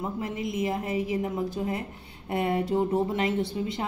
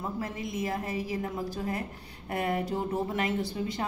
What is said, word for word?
नमक मैंने लिया है। ये नमक जो है जो डो बनाएंगे उसमें भी शामिल